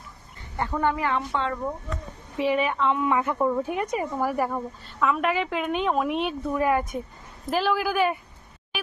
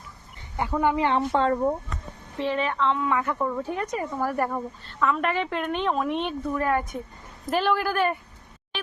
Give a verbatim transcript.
এখন আমি আম পারবো, পেড়ে আম মাখা করবো, ঠিক আছে? তোমাদের দেখাবো। আমটাকে পেড়ে নিই, অনেক দূরে আছে। দে লোক এটা দে।